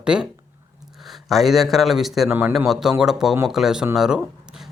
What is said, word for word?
ఐదు ఎకరాల విస్తీర్ణం అండి. మొత్తం కూడా పొగ మొక్కలు వేస్తున్నారు.